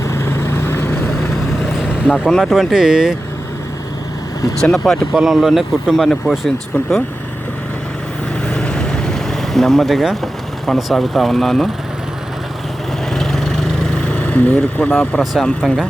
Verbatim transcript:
నాకున్నటువంటి ఈ చిన్నపాటి పొలంలోనే కుటుంబాన్ని పోషించుకుంటూ నెమ్మదిగా కొనసాగుతూ ఉన్నాను. మీరు కూడా ప్రశాంతంగా